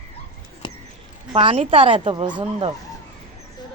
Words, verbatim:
পানি তার এত পছন্দ।